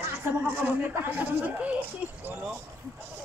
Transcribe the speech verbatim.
Sa mga kamamita.